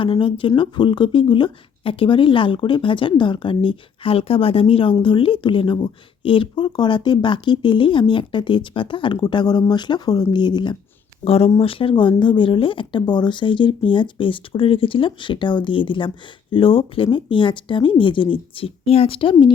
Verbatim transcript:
বানানোর জন্য ফুলকপিগুলো একেবারে লাল করে ভাজার দরকার নেই, হালকা বাদামি রং ধরলেই তুলে নেব। এরপর কড়াতে বাকি তেলেই আমি একটা তেজপাতা আর গোটা গরম মশলা ফোড়ন দিয়ে দিলাম। গরম মশলার গন্ধ বেরোলে একটা বড় সাইজের পেঁয়াজ পেস্ট করে রেখেছিলাম সেটাও দিয়ে দিলাম। লো ফ্লেমে পেঁয়াজটা আমি ভেজে নিচ্ছি। পেঁয়াজটা মিনিট